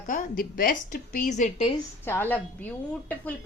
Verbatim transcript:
The best piece it is. Chala beautiful